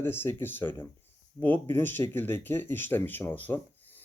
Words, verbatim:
sekiz söyleyeyim. Bu birinci şekildeki işlem için olsun.